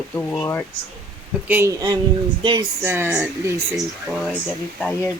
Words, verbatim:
to work. Okay, um, there's a lesson for the retired